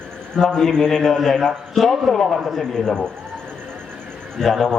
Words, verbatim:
না, মেনে নেওয়া যায় না, চল তোর বাবার কাছে নিয়ে যাবো। জানো